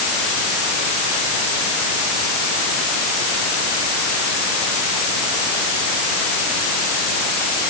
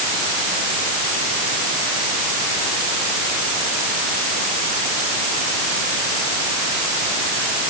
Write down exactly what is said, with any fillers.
(no speech)